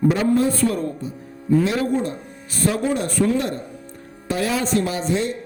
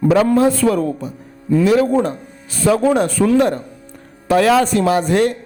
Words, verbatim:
ब्रह्मस्वरूप निर्गुण सगुण सुंदर तयासी माझे